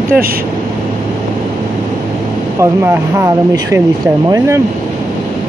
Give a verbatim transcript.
Az már három és fél liter majdnem.